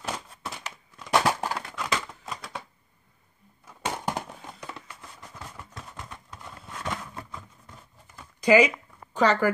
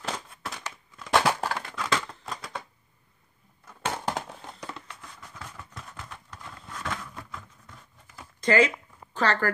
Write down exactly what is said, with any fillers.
Okay, crack red.